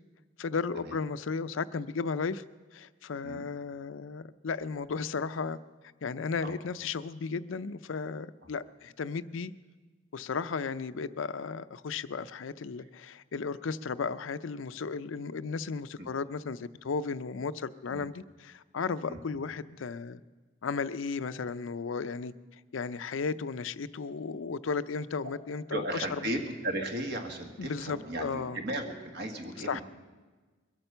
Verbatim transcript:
في دار الأوبرا المصرية، وساعات كان بيجيبها لايف. ف إمم. لأ الموضوع الصراحة يعني أنا لقيت آه. نفسي شغوف بيه جدًا، فلأ اهتميت بيه، والصراحة يعني بقيت بقى أخش بقى في حياة ال الأوركسترا بقى وحياة الموس ال الم الناس إمم. الموسيقارات مثلًا زي بيتهوفن وموتزارت والعالم إمم. دي، أعرف بقى كل اهم. واحد عمل إيه مثلًا، ويعني يعني حياته ونشأته واتولد إمتى ومات إمتى بيبقى وأشهر خلفيته التاريخية عشان تفهم بالضبط يعني آه، دماغه كان عايز يقول إيه صح. من